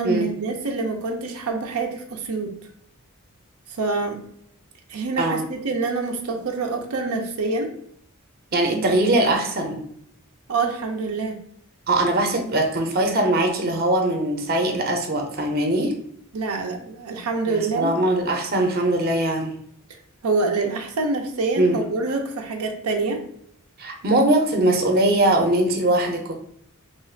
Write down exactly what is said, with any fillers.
من امم. الناس اللي ما كنتش حابة حياتي في أسيوط. فهنا اه. حسيت ان انا مستقرة اكتر نفسيا. يعني التغيير للأحسن. اه الحمد لله. اه، انا بحسب كان فيصل معاكي اللي هو من سيء لأسوأ، فاهماني؟ لا لا الحمد بس لله. طالما للأحسن الحمد لله يعني. هو للأحسن نفسيا، هو مم. مرهق في حاجات تانية. مرهق في المسؤولية وان انتي لوحدك